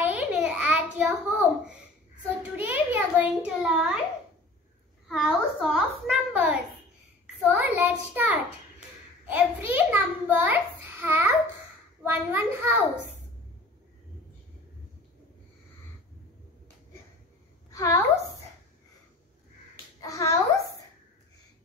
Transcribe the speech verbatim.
At your home. So today we are going to learn house of numbers. So let's start. Every numbers have one one house. House, house